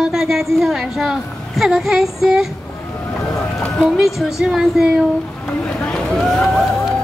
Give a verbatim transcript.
大家今天晚上看得开心，蒙秘厨师吗？C U。